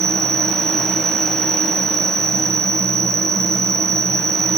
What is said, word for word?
(no speech)